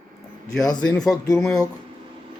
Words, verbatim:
Cihazda en ufak durma yok.